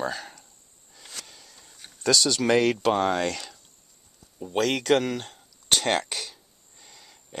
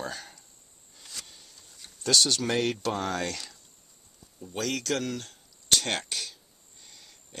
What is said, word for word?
This is made by Wagon Tech,